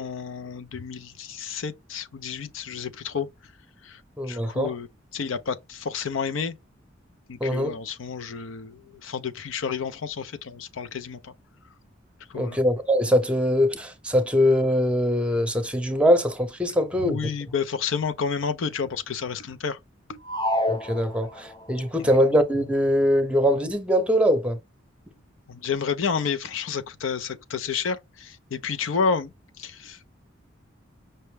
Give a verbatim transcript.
en deux mille dix-sept ou dix-huit, je sais plus trop. Du coup, D'accord. euh, tu sais, il a pas forcément aimé. Donc euh, Mhm. voilà, en ce moment, je... Enfin, depuis que je suis arrivé en France, en fait, on se parle quasiment pas. Du coup, Ok, voilà. d'accord. Et ça te, ça te, ça te fait du mal, ça te rend triste un peu ou pas? Oui, bah forcément, quand même un peu, tu vois, parce que ça reste mon père. Ok, d'accord. Et du coup, Donc, t'aimerais bien lui, lui- lui rendre visite bientôt là ou pas? j'aimerais bien, hein, mais franchement, ça coûte, a- ça coûte assez cher. Et puis, tu vois,